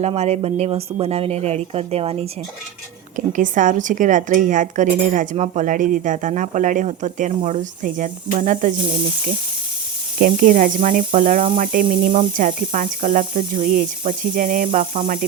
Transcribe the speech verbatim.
મારે બંને વસ્તુ બનાવીને રેડી કરી દેવાની છે, કેમ કે સારું છે કે રાત્રે યાદ કરીને રાજમા પલાળી દીધા હતા. ના પલાળ્યા હોત તો અત્યારે મોડું જ થઈ જાત, બનત જ નહીં. મીન્સ કે કેમ કે રાજમાને પલાળવા માટે મિનિમમ ચારથી પાંચ કલાક તો જોઈએ જ, પછી જ એને બાફવા માટે